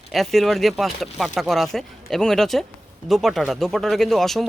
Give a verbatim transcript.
S silver দিয়ে পাঁচটা পাটটা করা আছে এবং এটা হচ্ছে দোপাট্টাটা দোপাট্টাটা কিন্তু অসম্ভব